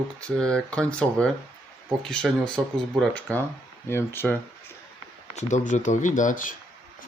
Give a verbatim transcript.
Produkt końcowy po kiszeniu soku z buraczka. Nie wiem, czy, czy dobrze to widać.